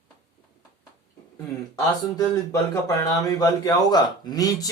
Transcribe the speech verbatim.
आसुन तिल बल का परिणामी बल क्या होगा? नीचे